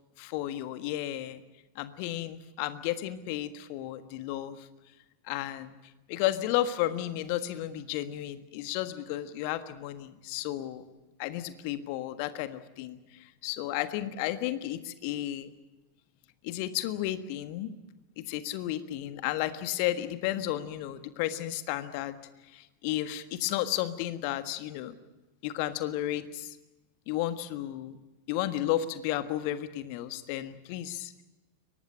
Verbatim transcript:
for your, yeah, I'm paying, I'm getting paid for the love. And because the love for me may not even be genuine, it's just because you have the money, so I need to play ball, that kind of thing. So I think I think it's a it's a two-way thing. It's a two-way thing. And like you said, it depends on, you know, the person's standard. If it's not something that, you know, you can tolerate, you want to you want the love to be above everything else, then please